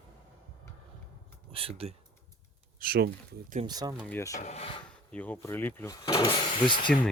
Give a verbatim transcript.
ось сюди. Щоб тим самим я ще його приліплю до, до стіни.